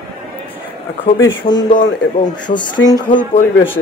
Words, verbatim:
খুবই সুন্দর এবং সুশৃঙ্খল পরিবেশে